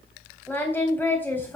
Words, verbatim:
London Bridge is